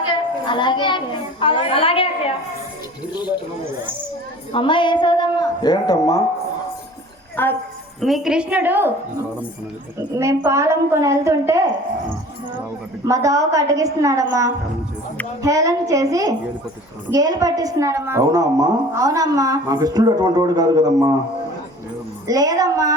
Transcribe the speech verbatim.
అమ్మ యేసోదమ్మ ఏంటమ్మా మీ కృష్ణుడు మేము పాలం కొని వెళ్తుంటే మా దావకు అడ్డగిస్తున్నాడమ్మా, హేళన చేసి గేలు పట్టిస్తున్నాడమ్మా. అవునా అమ్మా? అవునమ్మా. మా కృష్ణుడు అటువంటి వాడు కాదు కదమ్మా. లేదమ్మా.